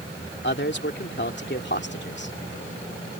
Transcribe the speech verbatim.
Others were compelled to give hostages.